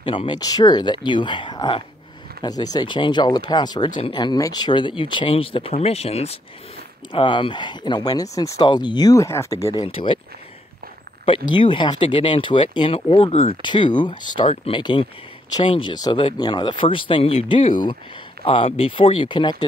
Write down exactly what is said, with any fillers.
you know, make sure that you, uh, as they say, change all the passwords, and, and make sure that you change the permissions. Um, you know, when it's installed, you have to get into it, but you have to get into it in order to start making changes. So that, you know, the first thing you do uh, before you connect it